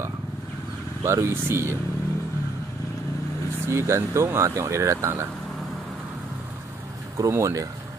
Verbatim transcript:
Baru isi je. Isi gantung, ha, tengok dia dah datang dah. Kerumun dia.